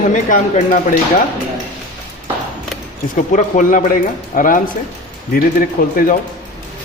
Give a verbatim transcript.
हमें काम करना पड़ेगा, इसको पूरा खोलना पड़ेगा, आराम से धीरे धीरे खोलते जाओ।